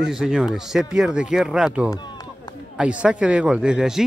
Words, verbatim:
Sí, señores, se pierde, qué rato. Hay saque de gol desde allí.